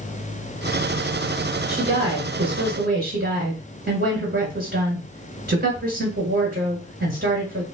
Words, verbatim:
She died. This was the way she died. And when her breath was done, took up her simple wardrobe and started for